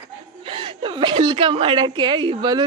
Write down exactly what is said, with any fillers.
welcome ಮಾಡಕ್ಕೆ ಈ balloon